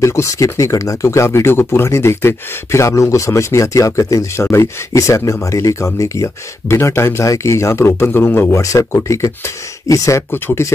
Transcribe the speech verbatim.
बिल्कुल स्किप नहीं करना, क्योंकि आप वीडियो को पूरा नहीं देखते, फिर आप लोगों को समझ नहीं आती, आप कहते हैं निशान भाई इस ऐप ने हमारे लिए काम नहीं किया। बिना टाइम जाए कि यहाँ पर ओपन करूंगा व्हाट्सएप को, ठीक है। इस ऐप को छोटी सी